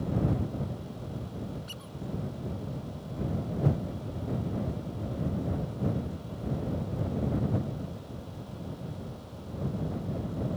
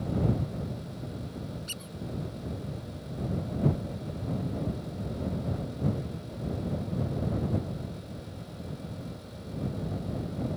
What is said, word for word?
(no speech)